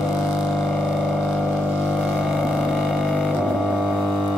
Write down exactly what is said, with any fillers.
(no speech)